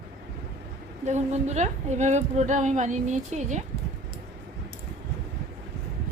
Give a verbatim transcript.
দেখুন বন্ধুরা, এইভাবে পুরোটা আমি বানিয়ে নিয়েছি। এই যে